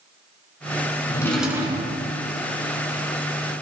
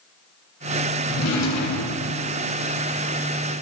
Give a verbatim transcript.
(no speech)